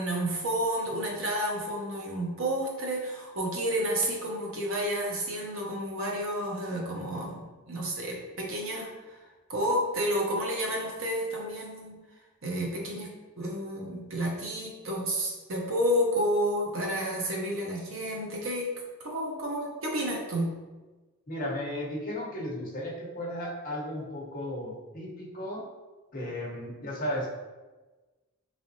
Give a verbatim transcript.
un fondo, una entrada, un fondo y un postre, o quieren así como que vaya haciendo como varios, eh, como, no sé, pequeñas cócteles, o ¿cómo le llaman ustedes también? Eh, pequeños eh, platitos de poco para servirle a la gente. ¿Qué, cómo, cómo, ¿qué opinas tú? Mira, me dijeron que les gustaría que fuera algo un poco típico, que mm, ya sabes,